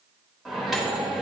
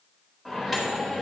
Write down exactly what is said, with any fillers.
(no speech)